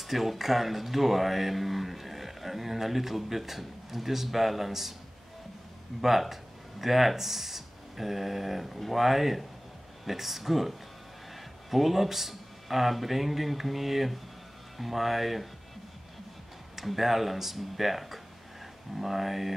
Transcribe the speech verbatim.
still can do. I'm in a little bit disbalance, but that's uh, why that's good. Pull-ups are bringing me my balance back, my